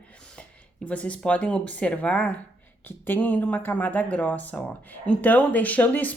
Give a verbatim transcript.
E vocês podem observar que tem ainda uma camada grossa, ó. Então, deixando isso